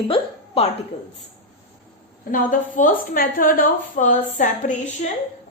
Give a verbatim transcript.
particles. Now the first method of uh, separation